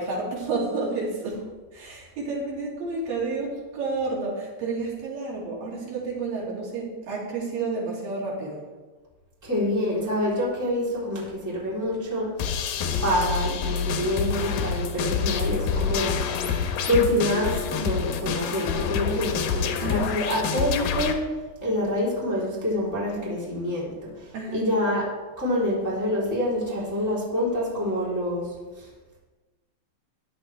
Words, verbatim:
dejar todo eso. Y terminé con el cabello corto, pero ya está largo. Ahora sí lo tengo largo, no sé, ha crecido demasiado rápido. Qué bien, ¿sabes? Yo que he visto como que sirve mucho para el en la raíz como esos que son para el crecimiento. Y ya como en el paso de los días echarse en las puntas como los